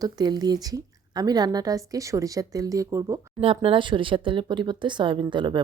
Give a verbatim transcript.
তেল দিয়েছি। আমি রান্নাটা আজকে সরিষার তেল দিয়ে করব, মানে আপনারা সরিষার তেলের পরিবর্তে সয়াবিন তেলও ব্যবহার